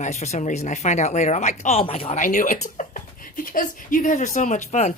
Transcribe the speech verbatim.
For some reason, I find out later, I'm like, oh my god, I knew it. Because you guys are so much fun.